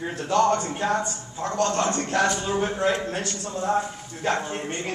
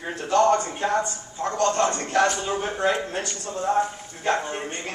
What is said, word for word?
If you're into dogs and cats, talk about dogs and cats a little bit, right? Mention some of that. We've got kids. Maybe